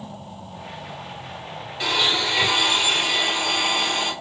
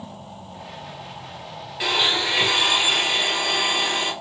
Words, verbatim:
(no speech)